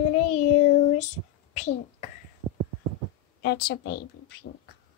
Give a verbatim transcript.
I'm gonna use pink. That's a baby pink.